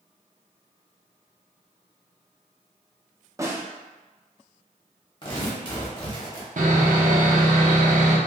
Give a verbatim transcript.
(no speech)